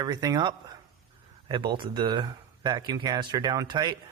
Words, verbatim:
everything up. I bolted the vacuum canister down tight.